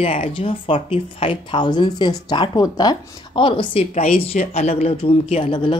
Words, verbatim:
जो है forty five thousand से स्टार्ट होता है और उससे प्राइस जो है अलग अलग रूम के अलग अलग